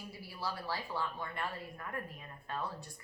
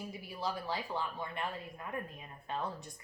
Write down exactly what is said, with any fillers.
to be loving life a lot more now that he's not in the N F L and just